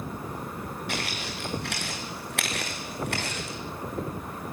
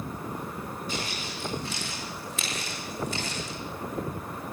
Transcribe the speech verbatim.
(no speech)